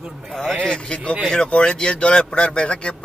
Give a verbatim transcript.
Ah, si, si, si lo cobren diez dólares por cerveza, ¿qué?